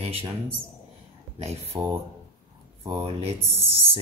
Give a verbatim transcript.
dimensions, like for for let's say